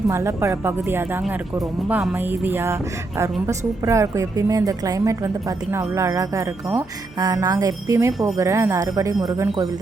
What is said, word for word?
மலை ப பகுதியாக தாங்க இருக்கும். ரொம்ப அமைதியாக ரொம்ப சூப்பராக இருக்கும். எப்பயுமே அந்த கிளைமேட் வந்து பார்த்திங்கன்னா அவ்வளோ அழகாக இருக்கும். நாங்கள் எப்பயுமே போகிற அந்த அறுபடை முருகன் கோவில்